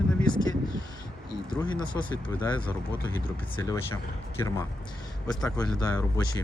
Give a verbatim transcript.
навіски. І другий насос відповідає за роботу гідропідсилювача керма. Ось так виглядає робочий